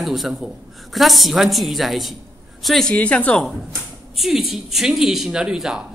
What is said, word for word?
独生活，可他喜欢聚集在一起。所以其实像这种聚集群体型的绿藻，